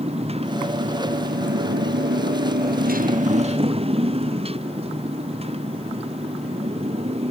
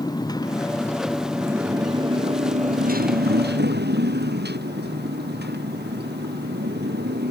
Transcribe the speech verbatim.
(no speech)